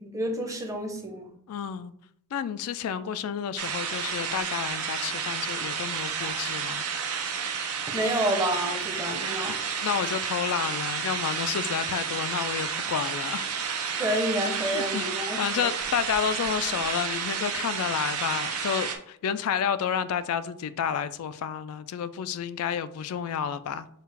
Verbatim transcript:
你不就住市中心吗？嗯，那你之前过生日的时候，就是大家来你家吃饭，就也都没有布置吗？没有吧，我觉得没有。那我就偷懒了，要忙的事实在太多了，那我也不管了。可以啊，可以啊，没关反正系。大家都这么熟了，明天就看着来吧。就原材料都让大家自己带来做饭了，这个布置应该也不重要了吧？